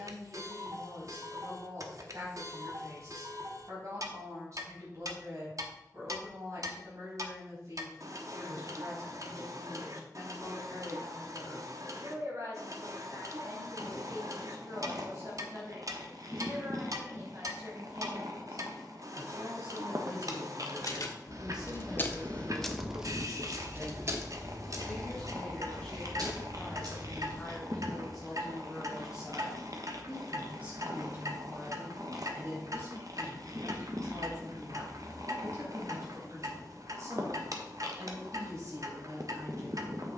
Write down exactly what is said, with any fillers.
Immediately was above all a Catholic in your case. Forgot arms, made your blood red, were open alike to the murderer and the thief, fearless, present, and defeated, and above every conqueror. Truly a rising point of fact, angry with being destroyed or some sudden never accompanied by certain conditions. It's all somewhat easier to picture, considering the reputation of the Inquisition then. Two years later, she had heard the cries of the entire people exulting over a regicide. Who could this come to inquire for help and imprison a thief? All thinking back, it took a hint from her youth, something, an immediacy of an idea.